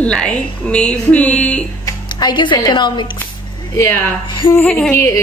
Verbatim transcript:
Like maybe I guess economics. Yeah.